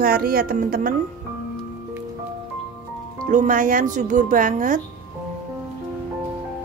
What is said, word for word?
Hari ya teman-teman, lumayan subur banget.